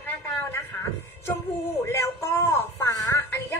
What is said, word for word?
ห้าเก้านะคะชมพูแล้วก็ฟ้าอันนี้